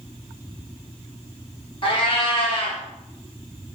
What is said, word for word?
(no speech)